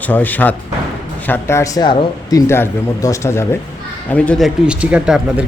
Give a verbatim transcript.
ছয় সাত সাতটা আসছে, আরও তিনটা আসবে, মোট দশটা যাবে। আমি যদি একটু স্টিকারটা আপনাদের